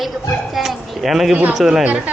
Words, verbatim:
எனக்கு பிடிச்சதெல்லாம் இல்லை.